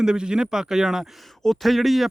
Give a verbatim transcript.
ਦੇ ਵਿੱਚ ਜਿਹਨੇ ਪੱਕ ਜਾਣਾ ਉੱਥੇ ਜਿਹੜੀ